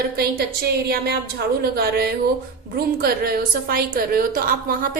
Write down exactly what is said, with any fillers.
कहीं कच्चे एरिया में आप झाड़ू लगा रहे हो, ब्रूम कर रहे हो, सफाई कर रहे हो, तो आप वहां पे